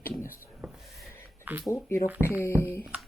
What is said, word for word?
느낌이었어요. 그리고 이렇게